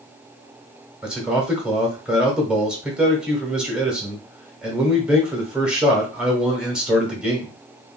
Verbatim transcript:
I took off the cloth, got out the balls, picked out a cue from Mister Edison, and when we banked for the first shot, I won and started the game.